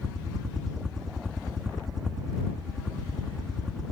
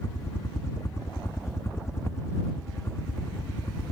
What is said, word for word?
(no speech)